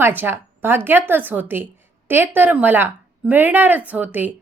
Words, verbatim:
माझ्या भाग्यातच होते, ते तर मला मिळणारच होते.